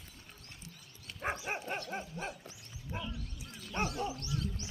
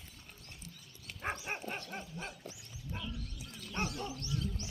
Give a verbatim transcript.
(no speech)